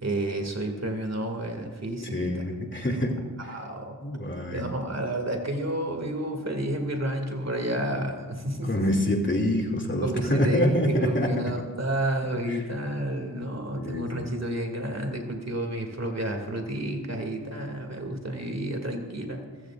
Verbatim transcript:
Eh, soy premio Nobel en física. Sí. Wow. Vaya, No, la verdad es que yo vivo feliz en mi rancho por allá, con mis siete hijos con mis adoptados. siete hijos bien adoptados y tal. No, tengo un ranchito bien grande, cultivo mis propias fruticas y tal. Me gusta mi vida tranquila.